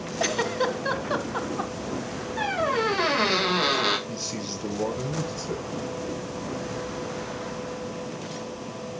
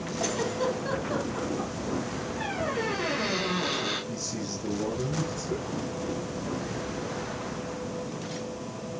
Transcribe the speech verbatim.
He sees the water.